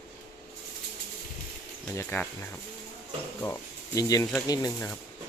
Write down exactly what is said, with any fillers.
บรรยากาศนะครับก็เย็นๆสักนิดนึงนะครับ